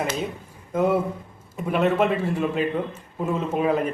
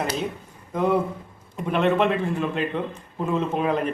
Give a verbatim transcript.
तो ఇప్పుడు నలభై రూపాయలు పెట్టి ఇందులో ప్లేట్ పునుగులు పొంగనాలని